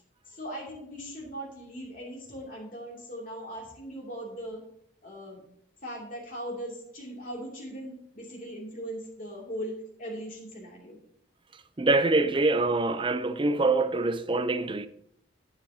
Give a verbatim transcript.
So I think we should not leave any stone unturned. So now asking you about the uh, fact that how does chil- how do children basically influence the whole evolution scenario? Definitely, uh, I'm looking forward to responding to it.